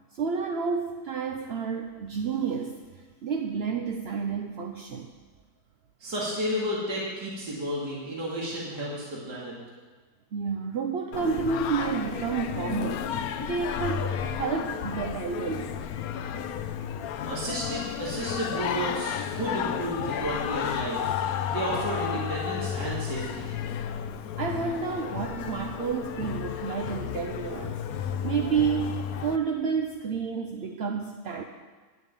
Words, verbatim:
Solar roof tiles are genius. They blend design and function. Sustainable tech keeps evolving, innovation helps the planet. Yeah, robot companies may become common. They could help the elders. Assistive, assistive robots could improve the quality of life. They offer independence and safety. I wonder what smartphones will look like in ten years. Maybe foldable screens become standard.